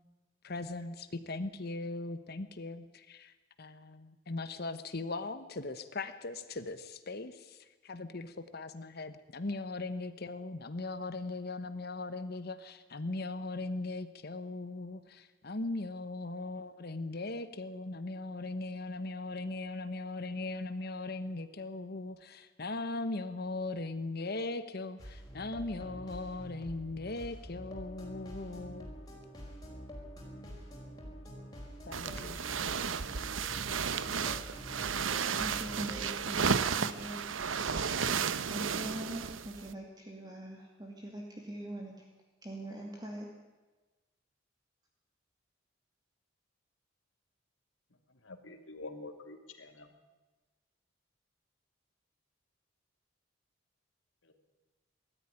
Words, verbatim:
presence. We thank you. Thank you. Um, and much love to you all, to this practice, to this space. Have a beautiful plasma head. Namyo Renge Kyo, Namyo Renge Kyo, Namyo Renge Kyo, Namyo Renge Kyo, Namyo Renge Kyo, Namyo Renge Kyo, Namyo Renge Kyo, Namyo Renge Kyo, Namyo Renge Kyo, Namyo Renge Kyo. Gain your input. I'm happy to do one more group chant out.